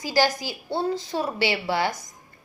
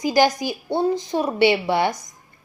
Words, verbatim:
oksidasi unsur bebas